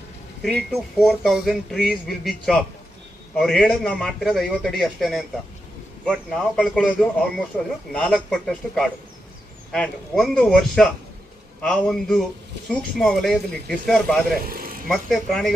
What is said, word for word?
Three to four thousand trees will be chop. ಅವ್ರು ಹೇಳೋದು ನಾವು ಮಾಡ್ತಿರೋದು ಐವತ್ತು ಅಡಿ ಅಷ್ಟೇನೆ ಅಂತ, ಬಟ್ ನಾವು ಕಳ್ಕೊಳ್ಳೋದು ಆಲ್ಮೋಸ್ಟ್ ಅದು ನಾಲ್ಕು ಪಟ್ಟಷ್ಟು ಕಾಡು. ಆ್ಯಂಡ್ ಒಂದು ವರ್ಷ ಆ ಒಂದು ಸೂಕ್ಷ್ಮ ವಲಯದಲ್ಲಿ ಡಿಸ್ಟರ್ಬ್ ಆದರೆ ಮತ್ತೆ ಪ್ರಾಣಿಗಳು